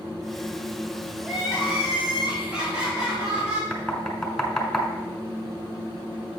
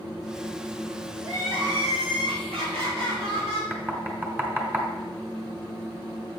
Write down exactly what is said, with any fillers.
(no speech)